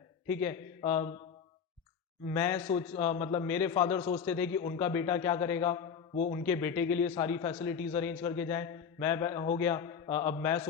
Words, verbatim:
ठीक है। आ, मैं सोच आ, मतलब मेरे फादर सोचते थे कि उनका बेटा क्या करेगा, वो उनके बेटे के लिए सारी फैसिलिटीज अरेंज करके जाए। मैं हो गया, अब मैं